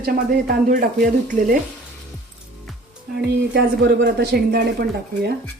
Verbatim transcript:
त्याच्यामध्ये हे तांदूळ टाकूया धुतलेले आणि त्याचबरोबर आता शेंगदाणे पण टाकूया.